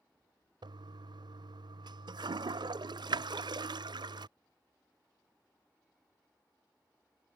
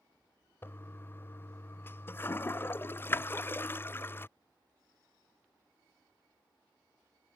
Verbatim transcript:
(no speech)